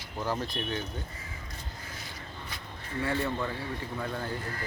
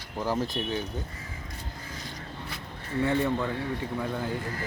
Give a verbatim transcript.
ஒரு அமைச்சர் இது மேலேயும் பாருங்கள், வீட்டுக்கு மேலே